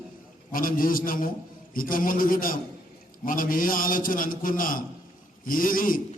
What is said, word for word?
మనం చేసినాము. ఇక ముందు కూడా మనం ఏ ఆలోచన అనుకున్నా, ఏది